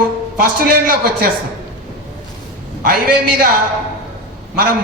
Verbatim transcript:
First లేన్లోకి వచ్చేస్తాం. Highway మీద మనం